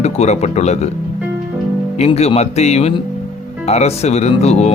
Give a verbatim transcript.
கூறப்பட்டுள்ளது. இங்கு மத்தேயுவின் அரசு விருந்து